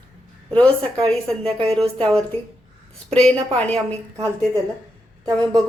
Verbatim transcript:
रोज सकाळी संध्याकाळी रोज त्यावरती स्प्रेनं पाणी आम्ही घालते त्याला, त्यामुळे बघू